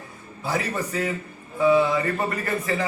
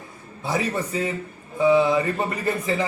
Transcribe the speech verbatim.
भारी बसेल. रिपब्लिकन सेना